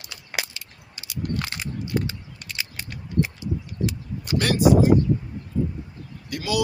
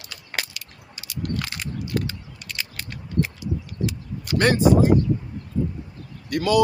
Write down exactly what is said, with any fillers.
mentally, emotionally,